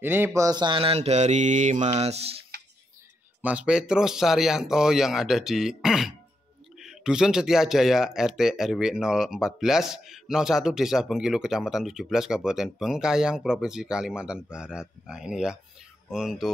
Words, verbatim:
Ini pesanan dari Mas Mas Petrus Saryanto yang ada di Dusun Setiajaya R T R W nol empat belas nol satu Desa Bengkilo Kecamatan tujuh belas Kabupaten Bengkayang Provinsi Kalimantan Barat. Nah ini ya untuk